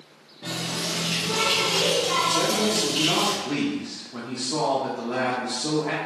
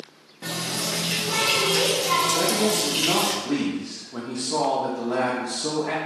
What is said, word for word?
Reynolds was not pleased when he saw that the lad was so